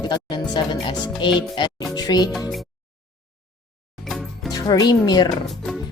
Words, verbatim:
two thousand seven S eight, S three, Tremere